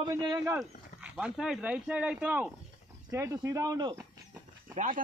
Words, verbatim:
open చేయం కాదు one side right side అవుతున్నావు స్ట్రైట్ సీదా ఉండు బ్యాక్